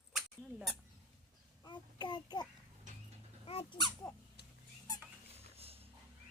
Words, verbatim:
അല്ല